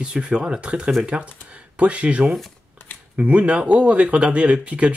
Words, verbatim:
qui suffira la très très belle carte. Poichijon, Muna, oh avec regardez avec Pikachu.